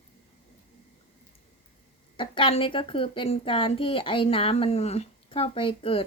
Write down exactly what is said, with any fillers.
ตะกันนี่ก็คือเป็นการที่ไอ้น้ำมันเข้าไปเกิด